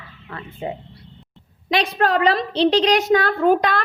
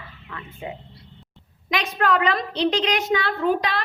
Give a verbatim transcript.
answer. Next problem, integration of root of